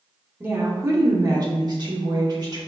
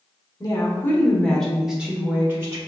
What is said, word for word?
Now, who do you imagine these two voyagers